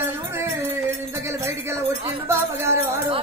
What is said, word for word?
ఇంతకెళ్ళి బయటికి వెళ్ళి వచ్చిండు బాబగారు వాడు